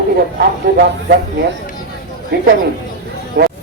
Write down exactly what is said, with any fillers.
apfelsaft, das mir Vitamin.